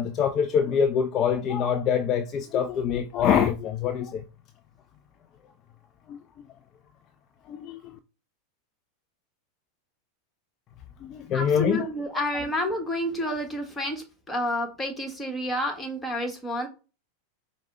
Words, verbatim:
The chocolate should be a good quality, not that waxy stuff to make all the difference. What do you say? Can you hear me? Absolutely. I remember going to a little French uh, patisserie in Paris once.